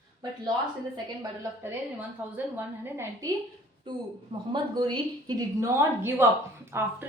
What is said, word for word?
but lost in the second battle of Tarain in one thousand one hundred ninety-two. Muhammad Ghori, he did not give up after